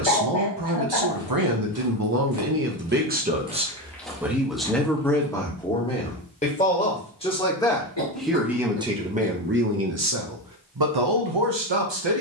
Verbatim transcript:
A small private sort of brand that didn't belong to any of the big studs. But he was never bred by a poor man. They fall off, just like that. Here he imitated a man reeling in his saddle. But the old horse stopped steady.